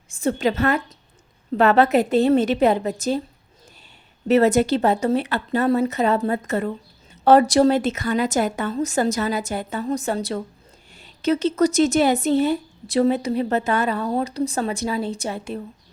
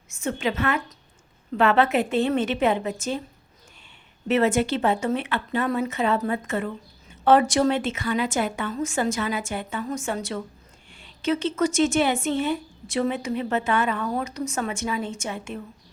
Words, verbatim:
सुप्रभात। बाबा कहते हैं, मेरे प्यारे बच्चे, बेवजह की बातों में अपना मन ख़राब मत करो और जो मैं दिखाना चाहता हूँ, समझाना चाहता हूँ, समझो। क्योंकि कुछ चीज़ें ऐसी हैं जो मैं तुम्हें बता रहा हूँ और तुम समझना नहीं चाहते हो।